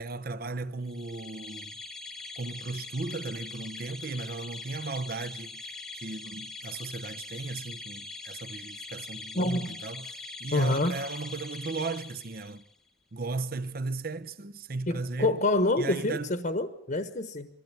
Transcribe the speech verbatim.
Ela trabalha como, como prostituta também por um tempo, mas ela não tem a maldade que a sociedade tem, assim, com essa objetificação do corpo e tal. E ela, pra Aham. ela é uma coisa muito lógica, assim, ela gosta de fazer sexo, sente E prazer, qual, qual o nome e do filme que ainda você falou? Já esqueci.